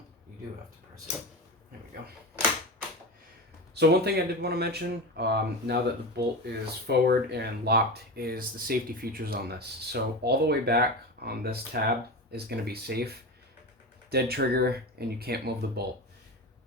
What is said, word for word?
You do have to press it. There we go. So one thing I did want to mention, um, now that the bolt is forward and locked, is the safety features on this. So all the way back on this tab is going to be safe. Dead trigger, and you can't move the bolt.